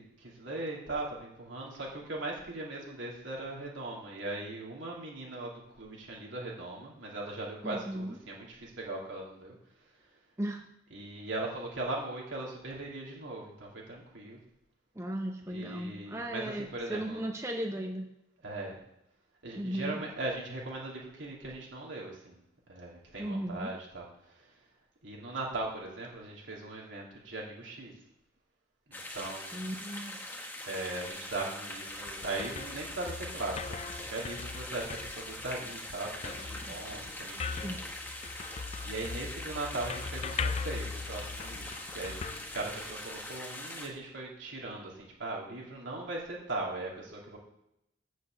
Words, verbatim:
quis ler e tal, tava empurrando, só que o que eu mais queria mesmo desses era a Redoma. E aí uma menina lá do clube tinha lido a Redoma, mas ela já leu quase tudo, Uhum. assim, é muito difícil pegar algo que ela não leu. E, e ela falou que ela amou e que ela super leria de novo, então foi tranquilo. Ai, que legal. E, Ah, mas assim, é. por Você não, exemplo, não tinha lido ainda. é, ge- Uhum. geralmente é, a gente recomenda livro que, que a gente não leu, assim, é, que tem Uhum. vontade e tal. E no Natal, por exemplo, a gente fez um evento de Amigo X. Então, Uhum. é, a gente dava um livro. Aí não, nem precisava ser clássico, assim, qualquer livro que você acha que a pessoa gostaria e tal, que antes de monstro, que a gente tinha. E aí nesse do Natal a gente fez um sorteio dos próximos livros. Que aí cada pessoa colocou um e a gente foi tirando, assim, tipo, ah, o livro não vai ser tal. Aí a pessoa que